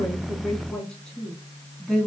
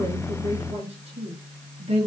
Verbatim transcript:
a great white too. They